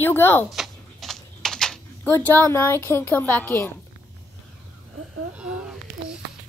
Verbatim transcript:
You go. Good job, now I can come back in.